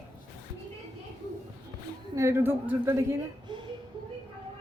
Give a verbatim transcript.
একটু ধূপ ধূপটা দেখিয়ে দে।